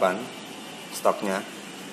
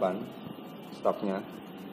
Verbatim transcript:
ban stoknya.